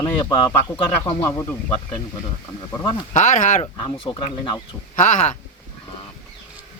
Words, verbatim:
અને પાકું કરી રાખવા હું આવું બધું વાત કરીને બધું તમને પડવા ને હાર હાર હા હું છોકરાને લઈને આવું છું હા હા